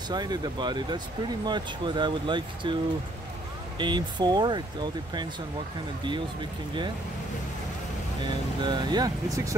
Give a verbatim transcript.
Excited about it. That's pretty much what I would like to aim for. It all depends on what kind of deals we can get. And uh, yeah, it's exciting.